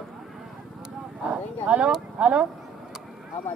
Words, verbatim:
hello hello